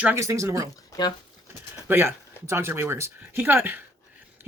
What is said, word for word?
drunkest things in the world. Yeah. But yeah, dogs are way worse. He got...